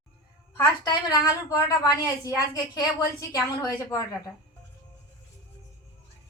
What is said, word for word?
First time রাঙালুর পরোটা বানিয়েছি, আজকে খেয়ে বলছি কেমন হয়েছে পরোটাটা।